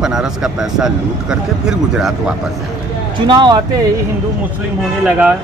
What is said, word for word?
बनारस का पैसा लूट करके फिर गुजरात वापस जा रहे हैं। चुनाव आते ही हिंदू मुस्लिम होने लगा।